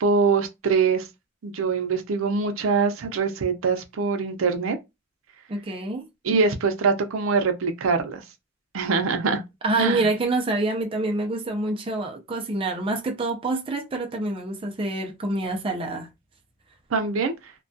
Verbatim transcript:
postres. Yo investigo muchas recetas por internet Ok. y después trato como de replicarlas. Ay, mira que no sabía, a mí también me gusta mucho cocinar, más que todo postres, pero también me gusta hacer comida salada. También.